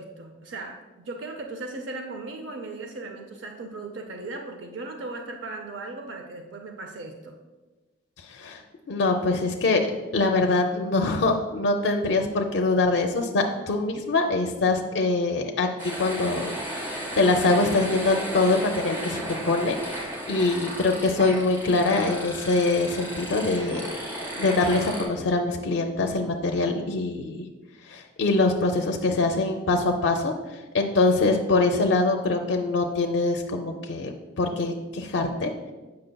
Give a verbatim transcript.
esto. O sea, yo quiero que tú seas sincera conmigo y me digas si realmente usaste un producto de calidad, porque yo no te voy a estar pagando algo para que después me pase esto. No, pues es que la verdad no, no tendrías por qué dudar de eso. O sea, tú misma estás eh, aquí cuando te las hago, estás viendo todo el material que se te pone y creo que soy muy clara en ese sentido de, de darles a conocer a mis clientas el material y, y los procesos que se hacen paso a paso. Entonces, por ese lado creo que no tienes como que por qué quejarte.